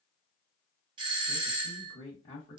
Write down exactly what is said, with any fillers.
Built a few great African